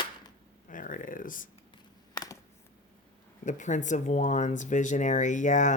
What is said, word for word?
There it is. The Prince of Wands, visionary. Yeah.